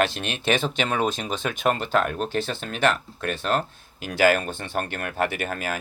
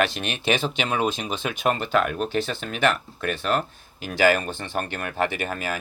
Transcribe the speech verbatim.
자신이 대속제물로 오신 것을 처음부터 알고 계셨습니다. 그래서 인자의 온 것은 섬김을 받으려 함이 아니라